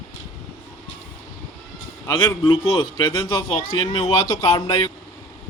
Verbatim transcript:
अगर glucose presence of oxygen में हुआ तो कार्बन डाइऑक्साइड